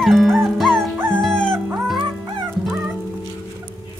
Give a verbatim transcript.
(no speech)